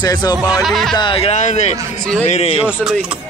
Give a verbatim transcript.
Eso, Paulita, grande. Sí, mire, yo se lo dije.